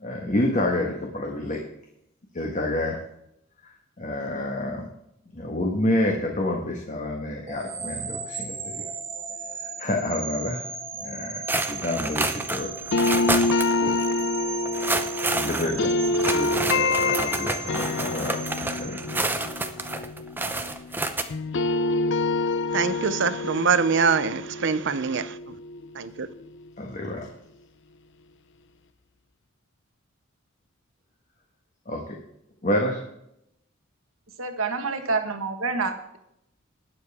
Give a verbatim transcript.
இதுக்காக எடுக்கப்படவில்லை. இதுக்காக உண்மையே கெட்டவன் பேசினாரான்னு யாருக்குமே அந்த விஷயங்கள் தெரியும். அதனால் இதுதான் ரெண்டு பேரும் தேங்க்யூ சார், ரொம்ப அருமையாக எக்ஸ்பிளைன் பண்ணீங்க. தேங்க்யூ. நன்றி. ஓகே, வேற சார் கனமழை காரணமாக நான்